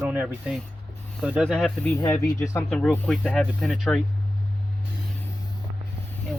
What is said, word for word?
on everything. So it doesn't have to be heavy, just something real quick to have it penetrate. And